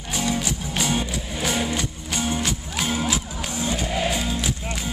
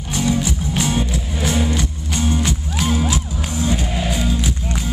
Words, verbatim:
(no speech)